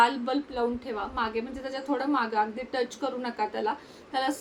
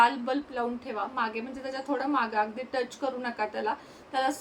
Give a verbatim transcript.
लाल बल्ब लावून ठेवा मागे, म्हणजे त्याच्या थोडं मागं, अगदी टच करू नका त्याला. त्याला